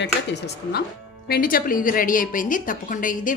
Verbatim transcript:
ఇట్లా తీసేసుకుందాం. వెండి చేపలు ఇది రెడీ అయిపోయింది. తప్పకుండా ఇదే